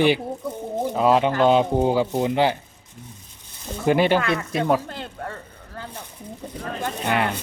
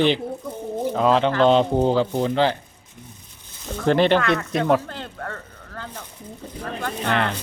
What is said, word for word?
อีกอ๋อต้องรอปูกับปูนด้วยคืนนี้ต้องกินกินหมดอ่า